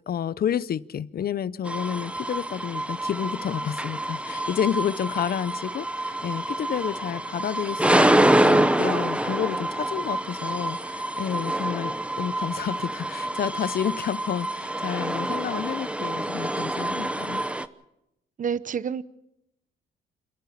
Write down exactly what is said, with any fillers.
어 돌릴 수 있게. 왜냐면 저번에는 피드백 받으면 일단 기분부터 나빴으니까. 이제는 그걸 좀 가라앉히고 예 피드백을 잘 받아들일 수 있는 방법을 좀 찾은 것 같아서 예 정말 너무 감사합니다. 제가 다시 이렇게 한번 잘 생각을 해 볼게요. 정말 감사합니다. 네 지금